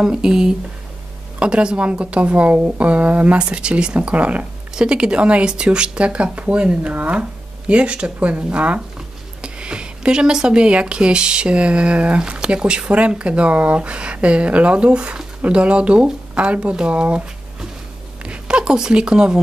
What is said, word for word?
i od razu mam gotową masę w cielistym kolorze. Wtedy, kiedy ona jest już taka płynna, jeszcze płynna, bierzemy sobie jakieś, jakąś foremkę do lodów, do lodu albo do taką silikonową